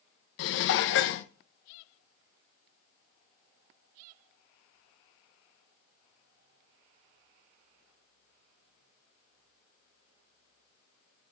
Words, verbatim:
(no speech)